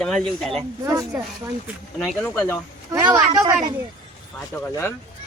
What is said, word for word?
તમારે જેવું ચાલે? નહીં કનું કરો? વાતો કરો એમ?